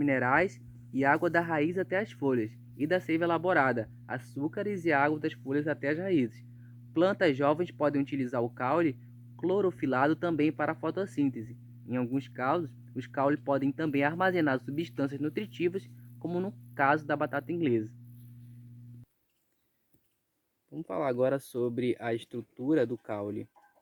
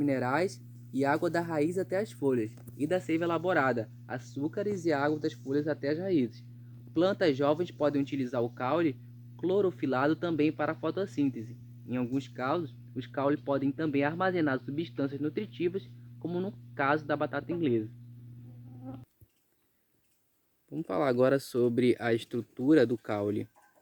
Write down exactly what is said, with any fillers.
minerais e água da raiz até as folhas, e da seiva elaborada, açúcares e água das folhas até as raízes. Plantas jovens podem utilizar o caule clorofilado também para a fotossíntese. Em alguns casos, os caules podem também armazenar substâncias nutritivas, como no caso da batata inglesa. Vamos falar agora sobre a estrutura do caule.